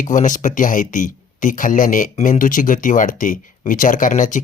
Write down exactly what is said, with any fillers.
एक वनस्पती आहे ती ती खाल्ल्याने मेंदूची गती वाढते, विचार करण्याची